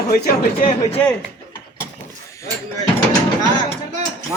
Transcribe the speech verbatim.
হয়েছে হয়েছে হয়েছে